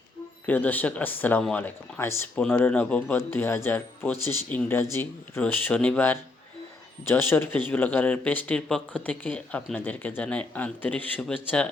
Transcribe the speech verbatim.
প্রিয় দর্শক, আসসালামু আলাইকুম। আজ পনেরোই নভেম্বর দুই হাজার পঁচিশ ইংরাজি, রোজ শনিবার। যশোর ফিশ ব্লগারের পেজটির পক্ষ থেকে আপনাদেরকে জানাই আন্তরিক শুভেচ্ছা